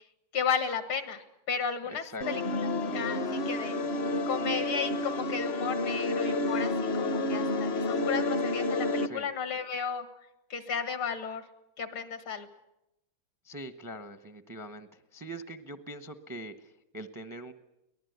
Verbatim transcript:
Que vale la pena, pero algunas Exacto. películas acá, así que de comedia y como que de humor negro y humor así como que hasta que son puras groserías en la película, Sí. no le veo que sea de valor, que aprendas algo. Sí, claro, definitivamente. Sí, es que yo pienso que el tener un